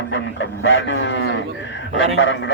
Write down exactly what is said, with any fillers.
kembali lemparan